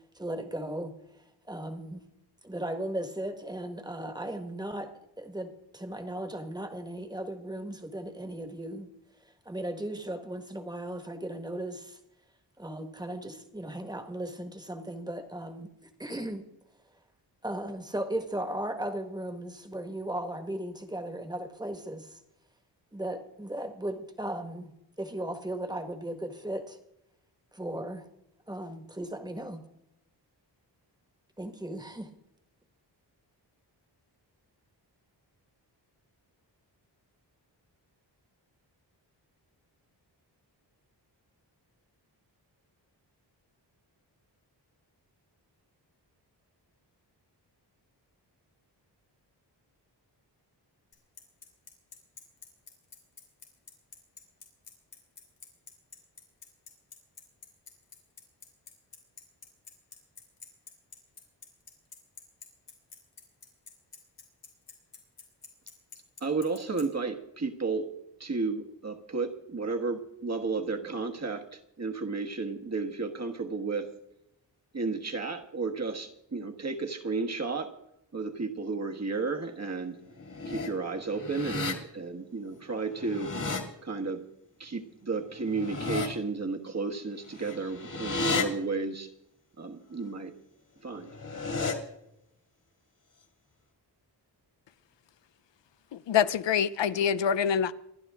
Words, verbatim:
to let it go. Um, but I will miss it. And uh, I am not, the, to my knowledge, I'm not in any other rooms with any of you. I mean, I do show up once in a while. If I get a notice, I'll kind of just, you know, hang out and listen to something. But um, uh, so if there are other rooms where you all are meeting together in other places, that that would, um, if you all feel that I would be a good fit for, um, please let me know. Thank you. I would also invite people to uh, put whatever level of their contact information they would feel comfortable with in the chat, or just, you know, take a screenshot of the people who are here and keep your eyes open and, and you know, try to kind of keep the communications and the closeness together in whatever ways um, you might find. That's a great idea, Jordan. And